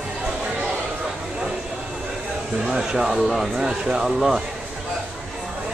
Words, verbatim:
ما شاء الله ما شاء الله.